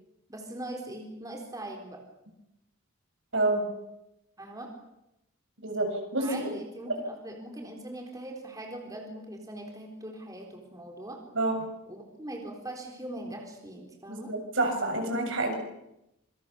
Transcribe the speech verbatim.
بس ناقص ايه؟ ناقص ساعات بقى. اه فاهمة؟ بالظبط. بصي. عادي، انت ممكن أصل ممكن انسان يجتهد في حاجة بجد، ممكن انسان يجتهد طول حياته في موضوع اه وممكن ما يتوفقش فيه وما ينجحش فيه، انت فاهمة؟ بالظبط، صح صح، انت معاكي حاجه.